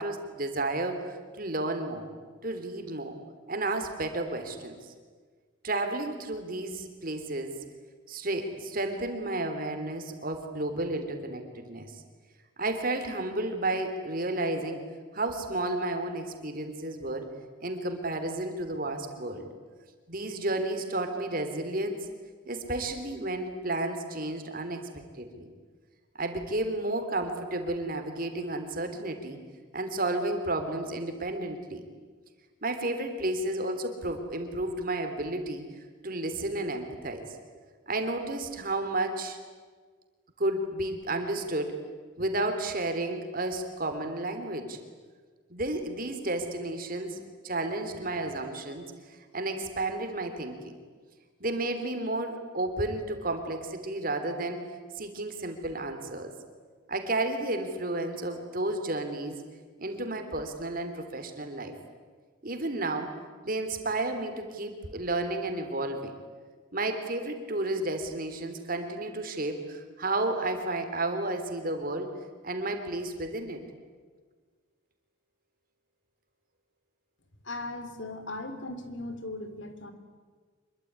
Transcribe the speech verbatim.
sparked a desire to learn more, to read more, and ask better questions. Traveling through these places stra- strengthened my awareness of global interconnectedness. I felt humbled by realizing how small my own experiences were in comparison to the vast world. These journeys taught me resilience, especially when plans changed unexpectedly. I became more comfortable navigating uncertainty and solving problems independently. My favorite places also pro- improved my ability to listen and empathize. I noticed how much could be understood without sharing a s- common language. Th- These destinations challenged my assumptions and expanded my thinking. They made me more open to complexity rather than seeking simple answers. I carry the influence of those journeys into my personal and professional life. Even now, they inspire me to keep learning and evolving. My favorite tourist destinations continue to shape how I find how I see the world and my place within it. As uh, I continue to reflect on